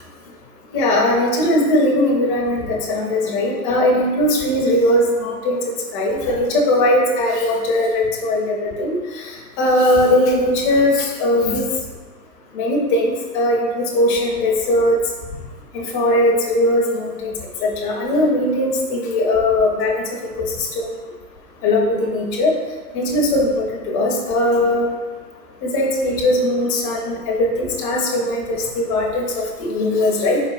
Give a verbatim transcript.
Yeah, uh, nature is the living environment that surrounds us, right? Uh, it includes trees, rivers, mountains, and sky. The nature provides air, water, red soil, everything. Uh, the nature uh, gives many things, uh, includes ocean, deserts, and forests, rivers, mountains, et cetera. And it maintains the uh, balance of ecosystem along with the nature. Nature is so important to us. Uh, besides nature's moon, sun, everything, stars remind us the importance of the universe, right?